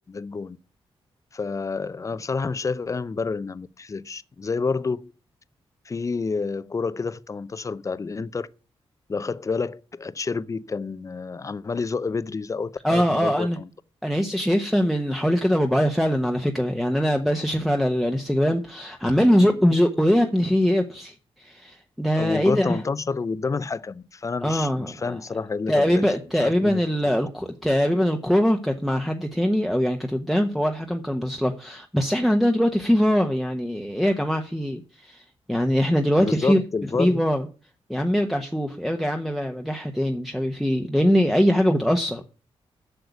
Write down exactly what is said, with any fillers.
ده الجون. فانا بصراحه مش شايف اي مبرر انها ما تتحسبش. زي برضو في كوره كده في ال تمنتاشر بتاعت الانتر، لو خدت بالك اتشيربي كان عمال يزق بدري يزقه تحت اه اه جوه ال انا تمنتاشر. انا لسه شايفها من حوالي كده رباعية فعلا على فكرة، يعني انا بس شايفها على الانستجرام عمال يزق يزق، ايه يا ابني، في ايه يا ابني، ده ايه وجوه ال ده. تمنتاشر وقدام الحكم، فانا مش مش فاهم اه بصراحه ايه اللي تقريبا وداها، مش عارف تقريبا مين. ال... الك- تقريبا الكورة كانت مع حد تاني، او يعني كانت قدام، فهو الحكم كان باص لها. بس احنا عندنا دلوقتي في فار، يعني ايه يا جماعة، في ايه؟ يعني احنا دلوقتي في بالظبط في الفار. فار. يا عم ارجع شوف، ارجع يا عم بقى، رجعها تاني، مش عارف ايه، لان اي حاجة بتأثر.